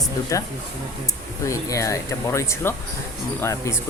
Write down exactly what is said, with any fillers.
দুটা তো এটা বড়ই ছিল পিসগুলো